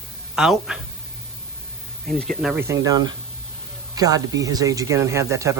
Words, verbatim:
out, and he's getting everything done. God, to be his age again and have that type of